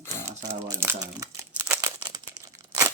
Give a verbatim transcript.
Asawa yung asawa.